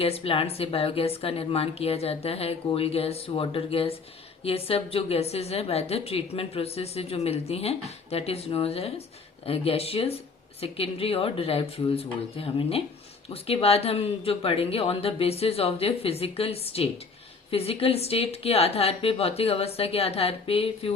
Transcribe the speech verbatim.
Gas plant से biogas का निर्माण किया जाता है। कोल गैस, वाटर गैस, ये सब जो गैसेस है बाय द ट्रीटमेंट प्रोसेस से जो मिलती हैं that is known as gaseous secondary और डिराइव्ड फ्यूल्स बोलते हैं हम इन्हें। उसके बाद हम जो पढ़ेंगे on the basis of their physical state. Physical state के आधार पे, भौतिक अवस्था के आधार पे फ्यूल